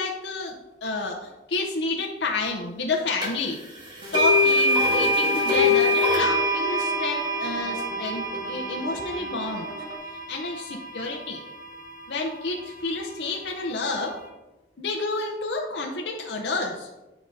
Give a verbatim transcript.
like uh, uh, kids needed time with the family, talking, eating together, and laughing strength, uh, strength e- emotionally bonds and a security. When kids feel safe and loved, they grow into a confident adults.